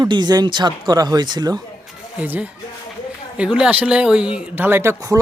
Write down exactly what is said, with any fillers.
Design ছাদ করা হয়েছিল। এই যে এগুলি আসলে ওই ঢালাইটা খোলা